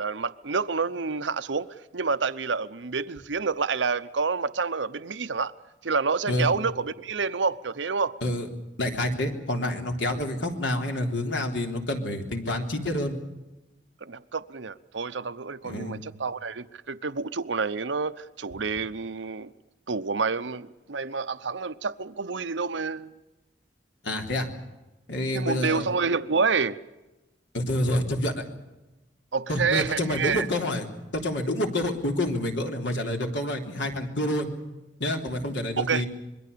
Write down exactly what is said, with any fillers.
uh, mặt nước nó hạ xuống, nhưng mà tại vì là ở bên phía ngược lại là có mặt trăng đang ở bên Mỹ chẳng hạn, thì là nó sẽ ừ. kéo nước của bên Mỹ lên đúng không, kiểu thế đúng không? Ừ, đại khái thế. Còn lại nó kéo theo cái góc nào hay là hướng nào thì nó cần phải tính toán chi tiết hơn. Đẳng cấp đấy nhỉ. Thôi cho tao gỡ đi, con ừ. mày chấp tao cái này đi. Cái, cái vũ trụ này nó chủ đề tủ của mày, mày mà ăn thắng chắc cũng có vui gì đâu mà. À thế à? Ê, một giờ... đều xong rồi hiệp cuối. Ừ thôi rồi, chấp nhận đấy. Ok. Thôi, tao cho mày đúng một câu hỏi, tao cho mày đúng một cơ hội cuối cùng để mày gỡ này, mày trả lời được câu này thì hai thằng cưa luôn nhá, còn mày không trả lời được okay. thì